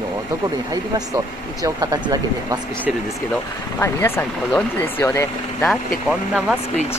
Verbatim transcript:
のところに入りますと、一応形だけね、マスクしてるんですけど、まあ皆さんご存知ですよね。だってこんなマスク一